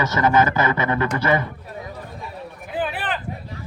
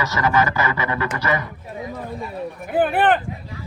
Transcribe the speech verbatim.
ಮಾಡ್ತಾ ಇದ್ದಾನೆ ವಿಜಯ್.